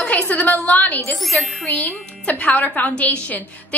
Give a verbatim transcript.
Okay, so the Milani, this is their cream to powder foundation.